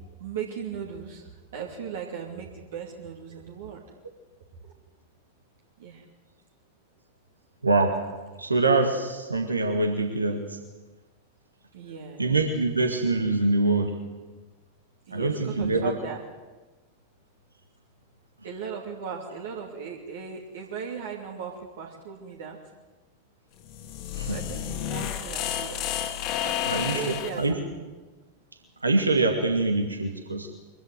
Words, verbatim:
Making noodles, I feel like I make the best noodles in the world. Yeah. Wow. So that's something I want to hear. That you Yeah. make the best noodles in the world. I don't Yes, think because of you've the fact ever. that a lot of people have, a lot of, a, a, a very high number of people has told me that. So I think it's one thing I do well. Are you, are Yes. you, are you sure they are finding you truth? Because